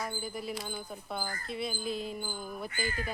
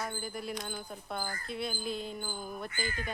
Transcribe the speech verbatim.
ಆ ವಿಡಿಯೋದಲ್ಲಿ ನಾನು ಸ್ವಲ್ಪ ಕಿವಿಯಲ್ಲಿ ಇನ್ನು ಒತ್ತೆ ಇಟ್ಟಿದ್ದ